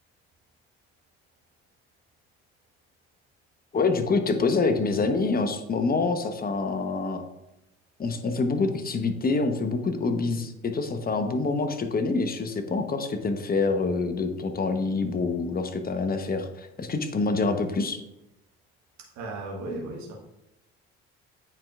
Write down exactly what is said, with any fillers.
Ouais, du coup, je t'ai posé avec mes amis. En ce moment, ça fait un... on, s- on fait beaucoup d'activités, on fait beaucoup de hobbies. Et toi, ça fait un bon moment que je te connais et je sais pas encore ce que tu aimes faire euh, de ton temps libre ou lorsque tu n'as rien à faire. Est-ce que tu peux m'en dire un peu plus? Euh, oui, oui, ça.